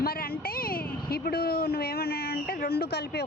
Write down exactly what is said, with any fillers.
మరి అంటే ఇప్పుడు నువ్వేమన్నా అంటే రెండు కలిపి